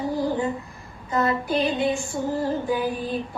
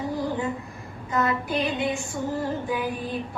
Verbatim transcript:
കാട്ടിലെ സുന്ദരി